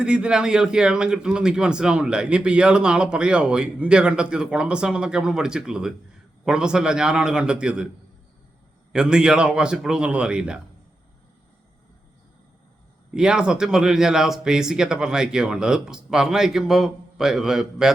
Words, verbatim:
രീതിയിലാണ് ഇയാൾക്ക് ഏഴെണ്ണം കിട്ടുന്നത് എനിക്ക് മനസ്സിലാവുന്നില്ല. ഇനിയിപ്പോൾ ഇയാൾ നാളെ പറയാമോ ഇന്ത്യ കണ്ടെത്തിയത് കൊളംബസ് ആണെന്നൊക്കെ നമ്മൾ പഠിച്ചിട്ടുള്ളത്, കൊളംബസ് അല്ല ഞാനാണ് കണ്ടെത്തിയത് എന്ന് ഇയാൾ അവകാശപ്പെടും എന്നുള്ളത് അറിയില്ല. ഇയാളെ സത്യം പറഞ്ഞു കഴിഞ്ഞാൽ ആ സ്പേസിക്കത്തെ പറഞ്ഞയക്കുക വേണ്ടത്. പറഞ്ഞയക്കുമ്പോൾ